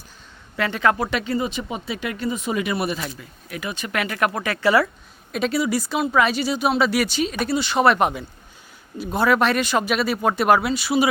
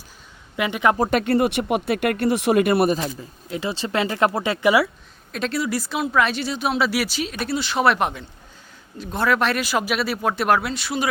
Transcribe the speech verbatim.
প্যান্টের কাপড়টা কিন্তু হচ্ছে প্রত্যেকটার কিন্তু সলিডের মধ্যে থাকবে। এটা হচ্ছে প্যান্টের কাপড়টা এক কালার। এটা কিন্তু ডিসকাউন্ট প্রাইজে যেহেতু আমরা দিয়েছি, এটা কিন্তু সবাই পাবেন, ঘরে বাইরে সব জায়গা দিয়ে পড়তে পারবেন। সুন্দর